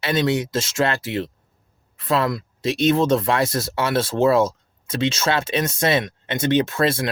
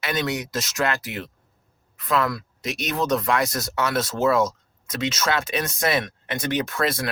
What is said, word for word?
enemy distract you from the evil devices on this world, to be trapped in sin and to be a prisoner.